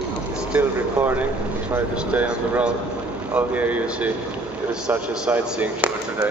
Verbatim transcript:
Still recording, try to stay on the road. Oh, here you see, it was such a sightseeing tour today.